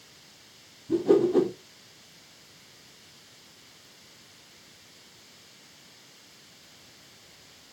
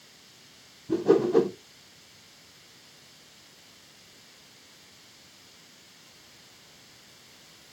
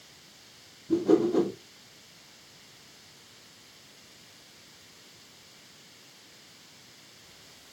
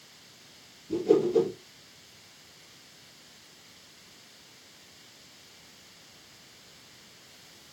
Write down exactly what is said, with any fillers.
(no speech)